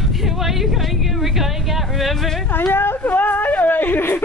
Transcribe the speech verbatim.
Why are you going in? We're going out, remember? I know, come on, alright.